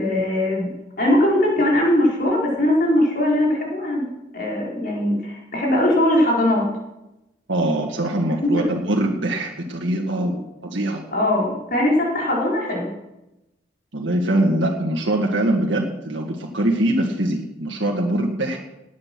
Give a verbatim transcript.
انا ممكن ممكن كمان اعمل مشروع، بس انا مثلا المشروع اللي انا بحبه انا آه، يعني بحب قوي شغل الحضانات. اه بصراحة الموضوع ده مربح بطريقة فظيعة. اه فانا نفسي افتح حضانه حلو. والله فعلا، لا المشروع ده فعلا بجد لو بتفكري فيه نفذي، المشروع ده مربح